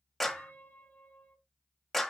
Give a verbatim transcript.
(no speech)